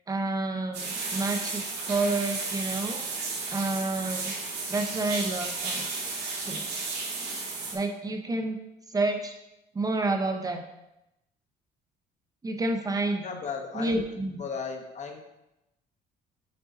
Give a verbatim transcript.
um, matches colors, you know. Um, that's what I love about too. Like you can search more about that. You can find Yeah, but new I things. but I I'm